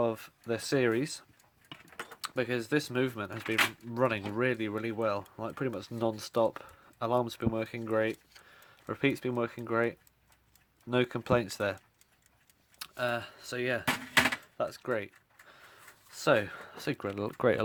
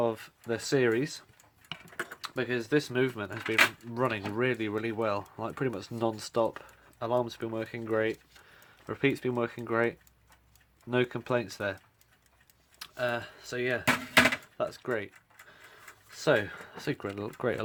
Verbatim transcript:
of the series, because this movement has been running really, really well, like pretty much non-stop. Alarm's been working great, repeat's been working great, no complaints there. Uh, so yeah, that's great. So, that's a great, great